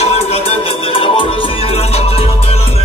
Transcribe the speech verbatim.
(no speech)